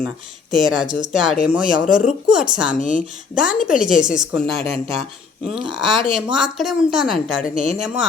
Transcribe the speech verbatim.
తీరా చూస్తే ఆడేమో ఎవరో రుక్కు అటు స్వామి దాన్ని పెళ్లి చేసేసుకున్నాడంట. ఆడేమో అక్కడే ఉంటానంటాడు. నేనేమో